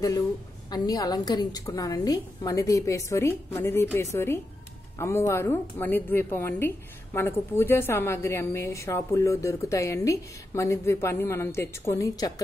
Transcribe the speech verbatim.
అన్ని అలంకరించుకున్నానండి. మణిదీపేశ్వరి మణిదీపేశ్వరి అమ్మవారు మణిద్వీపం అండి. మనకు పూజా సామాగ్రి అమ్మే షాపుల్లో దొరుకుతాయండి. మణిద్వీపాన్ని మనం తెచ్చుకొని చక్కగా